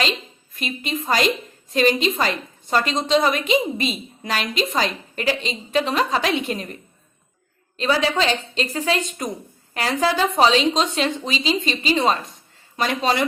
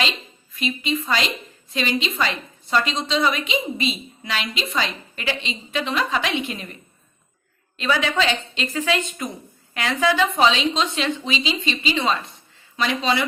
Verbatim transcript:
Five fifty five seventy five সঠিক উত্তর হবে কি বি নাইনটি ফাইভ। এটা এটা তোমরা খাতায় লিখে নেবে। এবার দেখো exercise two, answer the following questions with in fifteen ওয়ার্ডস, মানে পনেরো